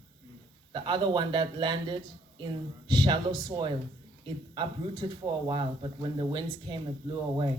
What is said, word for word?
The other one that landed in shallow soil, it uprooted for a while, but when the winds came, it blew away.